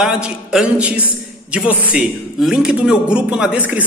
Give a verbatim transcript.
antes de você. Link do meu grupo na descrição.